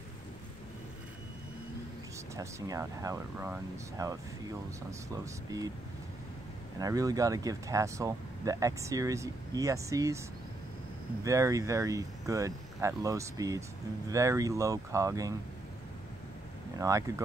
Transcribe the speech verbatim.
Just testing out how it runs, how it feels on slow speed. And I really got to give Castle the X Series E S Cs very, very good at low speeds, very low cogging. You know, I could go